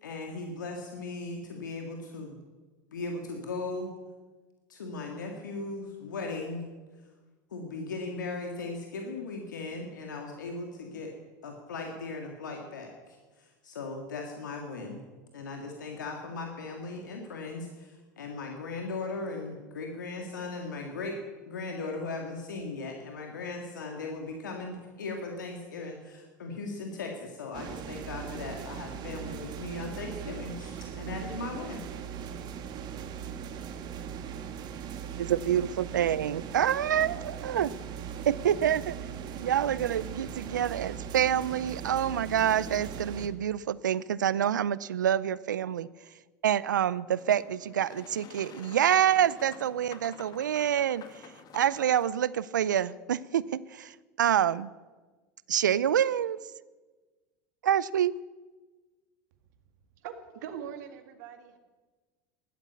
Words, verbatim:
and he blessed me to be able to be able to go to my nephew's wedding, who'll be getting married Thanksgiving weekend, and I was able to get a flight there and a flight back. So that's my win. And I just thank God for my family and friends and my granddaughter and great-grandson and my great-granddaughter who I haven't seen yet, and my grandson. They will be coming here for Thanksgiving from Houston, Texas. So I just thank God for that. I have family with me on Thanksgiving, and that is my win. It's a beautiful thing. Ah! Y'all are going to get together as family. Oh my gosh, that's going to be a beautiful thing, because I know how much you love your family. And um, the fact that you got the ticket, yes, that's a win, that's a win. Ashley, I was looking for you. um, share your wins. Ashley. Oh, good morning, everybody.